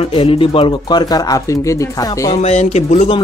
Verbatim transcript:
LED bulb कर कर आप इनके दिखाते हैं। मैं इनके ब्लू